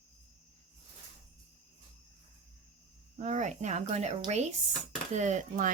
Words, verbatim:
All right, now I'm going to erase the line